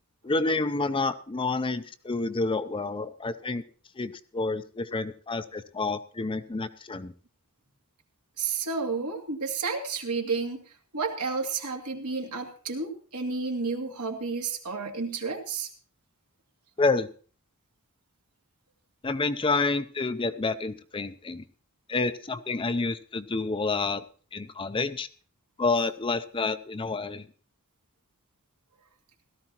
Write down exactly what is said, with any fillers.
Rooney mana- managed to do that well. I think she explores different facets of human connection. So, besides reading, what else have you been up to? Any new hobbies or interests? Well, I've been trying to get back into painting. It's something I used to do a lot in college, but life got in a way.